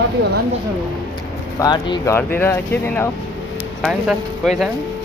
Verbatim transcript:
party घरतिर के दिन हो छैन सर कोही छैन